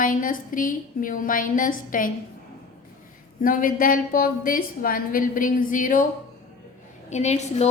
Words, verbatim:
minus three, mu minus ten. Now with the help of this, one will bring zero in its lower